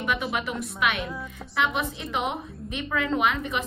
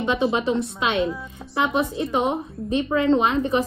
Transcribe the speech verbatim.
bato-batong style. Tapos ito, different one because